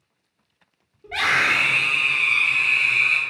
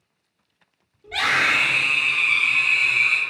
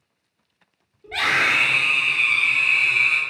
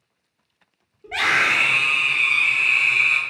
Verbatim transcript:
(no speech)